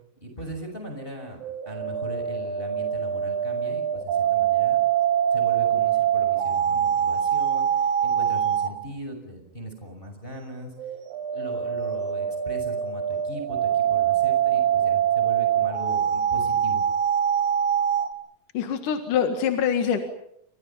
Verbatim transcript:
Y, pues, de cierta manera, a lo mejor el el ambiente laboral cambia y, pues, de cierta manera se vuelve como un círculo vicioso, ¿no? Motivación, encuentras un sentido, te tienes como más ganas, lo lo expresas como a tu equipo, tu equipo lo acepta y, pues, ya, se vuelve como algo, mm, positivo. Y justo lo siempre dicen